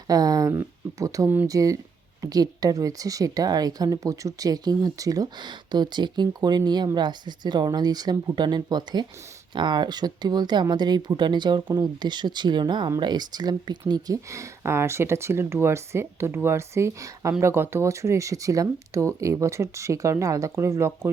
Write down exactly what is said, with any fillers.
প্রথম যে গেটটা রয়েছে সেটা, আর এখানে প্রচুর চেকিং হচ্ছিল। তো চেকিং করে নিয়ে আমরা আস্তে আস্তে রওনা দিয়েছিলাম ভুটানের পথে। আর সত্যি বলতে আমাদের এই ভুটানে যাওয়ার কোনো উদ্দেশ্য ছিল না, আমরা এসেছিলাম পিকনিকে, আর সেটা ছিল ডুয়ার্সে। তো ডুয়ার্সেই আমরা গত বছর এসেছিলাম, তো এই বছর সেই কারণে আলাদা করে ব্লগ করি